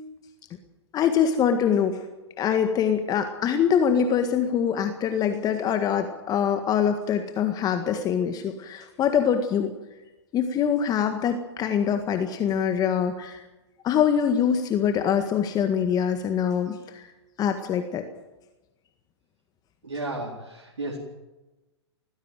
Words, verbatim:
I just want to know. I think uh, I'm the only person who acted like that, or uh, uh, all of that uh, have the same issue. What about you? If you have that kind of addiction, or uh, how you use your uh, social medias and um, apps like that? Yeah, yes.